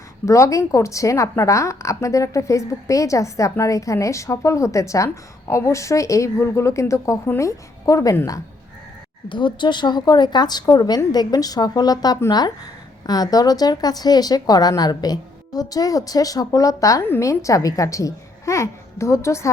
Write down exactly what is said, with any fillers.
Blogging করছেন আপনারা, আপনাদের একটা ফেসবুক পেজ আছে, আপনারা এখানে সফল হতে চান, অবশ্যই এই ভুলগুলো কিন্তু কখনোই করবেন না। ধৈর্য সহকারে কাজ করবেন, দেখবেন সফলতা আপনার দরজার কাছে এসে কড়া নাড়বে। ধৈর্যই হচ্ছে সফলতার মেন চাবিকাঠি। হ্যাঁ, ধৈর্য